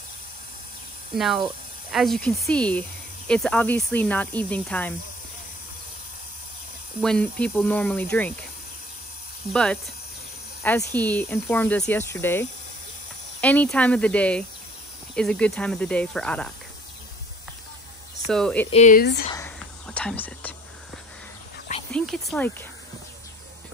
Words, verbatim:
Now, as you can see, it's obviously not evening time when people normally drink. But, as he informed us yesterday, any time of the day is a good time of the day for arak. So it is, what time is it? I think it's like